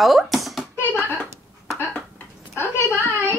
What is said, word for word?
out. Okay, bye. Uh, uh, okay, bye.